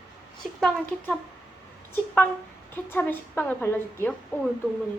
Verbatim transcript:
식빵은 케찹, 식빵 케찹에 식빵을 발라줄게요. 오, 또 어머니